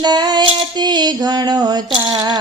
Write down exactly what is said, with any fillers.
દયાથી ઘણો થા